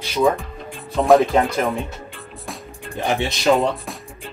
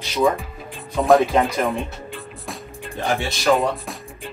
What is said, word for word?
Sure, somebody can tell me. You have your shower.